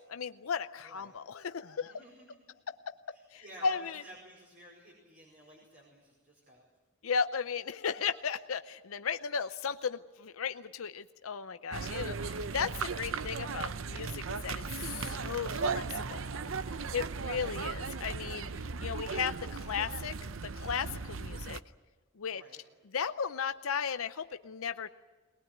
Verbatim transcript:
I mean, what a Right. combo. Yeah, I all the mean seventies was very hippie, and the late seventies was disco. Yep, I mean, and then right in the middle, something right in between. It's oh my gosh, you know, that's the great thing about music is that it's so flexible. It really is. I mean, you know, we have the classic, the classical music, which Right. that will not die, and I hope it never